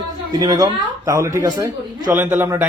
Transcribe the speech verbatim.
তিনি বেগম, তাহলে ঠিক আছে, চলেন তাহলে আমরা